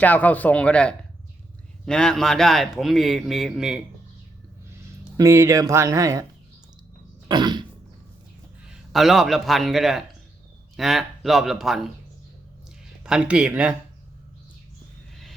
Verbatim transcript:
เจ้าเข้าทรงก็ได้นะมาได้ผมมีมีมีมีเดิมพันให้ เอารอบละพันก็ได้นะรอบละพันพันกีบนะ